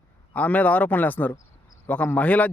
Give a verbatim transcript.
ఆమె మీద ఆరోపణలు వేస్తున్నారు. ఒక మహిళ